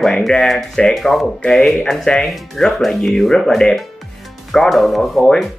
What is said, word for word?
bạn ra sẽ có một cái ánh sáng rất là dịu, rất là đẹp, có độ nổi khối